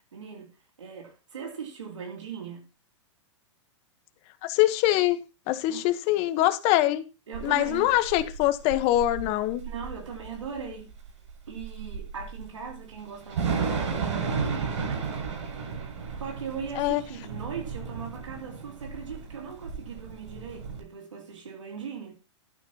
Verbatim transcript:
Menino, é, você assistiu Wandinha? Assisti, assisti sim, gostei. Eu Mas também. não achei que fosse terror, não. Não, eu também adorei. E aqui em casa, quem gosta muito de terror é minha mãe. Só que eu ia É, assistir de noite, eu tomava cada susto. Você acredita que eu não consegui dormir direito depois que eu assisti a Wandinha?